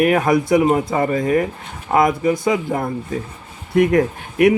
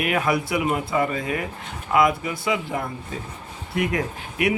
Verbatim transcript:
ये हलचल मचा रहे आजकल सब जानते हैं, ठीक है। इन